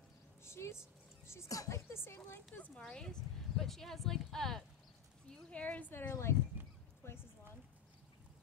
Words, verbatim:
She's she's got like the same length as Mari's, but she has like a few hairs that are like twice as long.